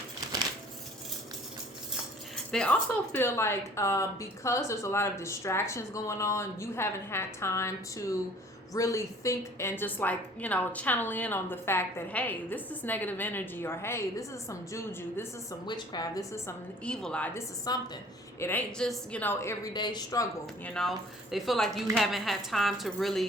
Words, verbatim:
They also feel like uh, because there's a lot of distractions going on, you haven't had time to really think and just like, you know, channel in on the fact that, hey, this is negative energy, or hey, this is some juju, this is some witchcraft, this is some evil eye, this is something. It ain't just, you know, everyday struggle, you know. They feel like you haven't had time to really